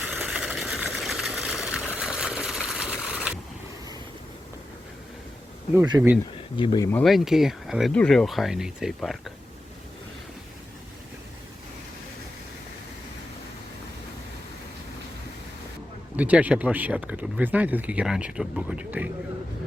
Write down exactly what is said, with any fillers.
Дуже він ніби й маленький, але дуже охайний цей парк. Дитяча площадка тут. Ви знаєте, скільки раніше тут було дітей?